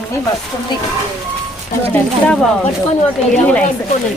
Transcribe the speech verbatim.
మస్తుంది.